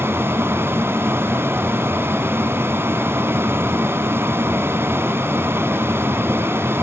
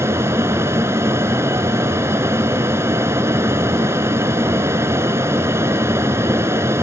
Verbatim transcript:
(no speech)